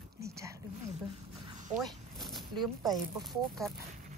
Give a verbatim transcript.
นี่จ้ะลืมไปเบิ้งโอ้ยลืมไปบ่โฟกัส